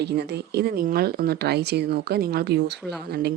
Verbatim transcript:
ഇത് നിങ്ങൾ ഒന്ന് ട്രൈ ചെയ്ത് നോക്കുക. നിങ്ങൾക്ക് യൂസ്ഫുൾ ആവുന്നുണ്ടെങ്കിൽ